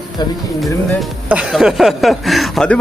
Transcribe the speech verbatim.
Tabii ki indirimle. Hadi